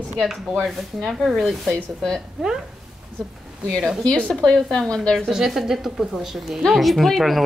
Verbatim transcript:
He gets bored, but he never really plays with it. Yeah? He's a weirdo. He used to play with them when there's... Скажи, це де тупих лошадей. No, he played with